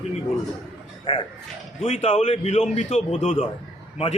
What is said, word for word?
তিনি বলবো এক দুই তাহলে বিলম্বিত বোধোদয় মাঝে